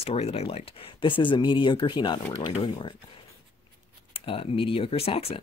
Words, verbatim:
story that I liked. This is a mediocre Hinata. We're going to ignore it. Uh, mediocre Saxon.